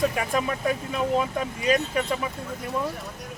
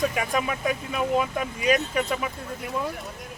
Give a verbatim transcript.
ಕೆಲಸ ಮಾಡ್ತಾ ಇದ್ದೀವಿ ನಾವು ಅಂತ ಏನು ಕೆಲಸ ಮಾಡ್ತಿದ್ದೀವಿ ನೀವು?